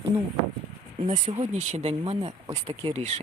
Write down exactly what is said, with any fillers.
Ну, на сьогоднішній день в мене ось таке рішення.